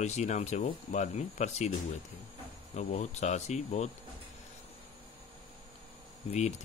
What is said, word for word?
इसी नाम से वो बाद में प्रसिद्ध हुए थे। वो बहुत साहसी, बहुत वीर थे।